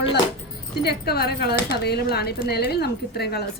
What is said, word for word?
ഉള്ളത്. ഇതിൻ്റെയൊക്കെ വേറെ കളേഴ്സ് അവൈലബിൾ ആണ്. ഇപ്പം നിലവിൽ നമുക്ക് ഇത്രയും കളേഴ്സ്